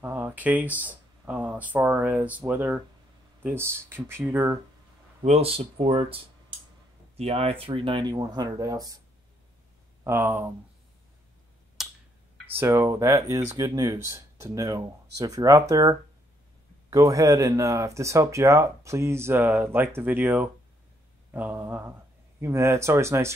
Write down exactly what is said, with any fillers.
uh, case uh, as far as whether this computer will support the i three ninety-one hundred F. Um, so that is good news to know. So if you're out there, go ahead and uh, if this helped you out, please uh, like the video. Uh, even that, it's always nice